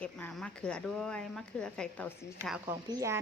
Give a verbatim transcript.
เก็บมามะเขือด้วยมะเขือไข่เต่าสีขาวของพี่ยา